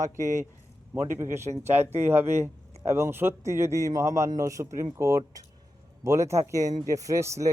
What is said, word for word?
আমাকে মডিফিকেশন চাইতেই হবে। এবং সত্যি যদি মহামান্য সুপ্রিম কোর্ট বলে থাকেন যে ফ্রেশ